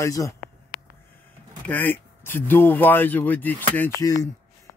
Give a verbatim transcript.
visor. Okay, it's a dual visor with the extension